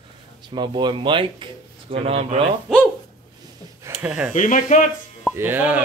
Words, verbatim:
It's my boy Mike. What's going on, bro? Woo! Who you, Mike Cuts? Yeah.